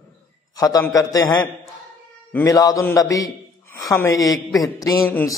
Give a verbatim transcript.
ख़त्म करते हैं। मिलादुन नबी हमें एक बेहतरीन